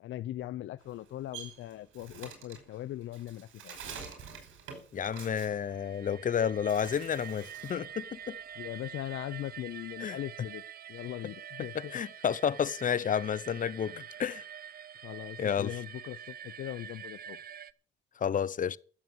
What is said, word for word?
انا اجيب يا عم الاكل وانا طالع، وانت توف- وفر التوابل ونقعد نعمل اكل سوا. يا عم لو كده يلا، لو عازمني انا موافق. يا باشا انا عازمك من من الف لب، يلا بينا. خلاص ماشي يا عم، استناك بكره. خلاص يلا. هكلمك بكره الصبح كده ونظبط الحوار. خلاص قشطة.